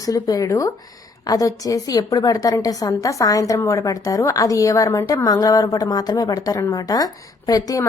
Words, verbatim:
ముసలిపేరుడు అది వచ్చేసి ఎప్పుడు పెడతారంటే సంత సాయంత్రం పూట పెడతారు. అది ఏ వారం అంటే మంగళవారం పూట మాత్రమే పెడతారనమాట. ప్రతి